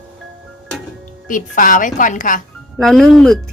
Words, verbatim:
ปิดฝาไว้ก่อนค่ะเรานึ่งหมึก